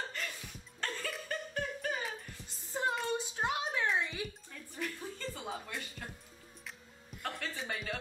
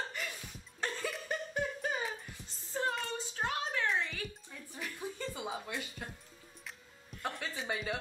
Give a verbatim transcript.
So strawberry. It's really, it's a lot more strawberry. Oh, it's in my nose.